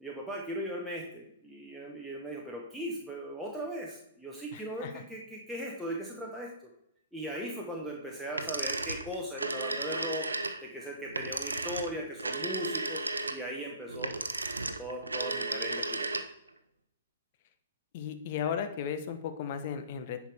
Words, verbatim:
Y yo, papá, quiero llevarme este. Y él, y él me dijo, pero Kiss, otra vez. Y yo, sí, quiero ver qué, qué, qué es esto, de qué se trata esto. Y ahí fue cuando empecé a saber qué cosa era una banda de rock, de que, que tenía una historia, que son músicos, y ahí empezó todo, todo mi tarea de investigación. Y, y ahora que ves un poco más en, en, re,